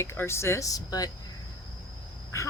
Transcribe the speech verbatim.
like our sis, but how